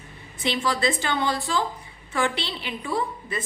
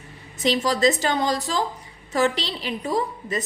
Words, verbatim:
Same for this term also, thirteen into this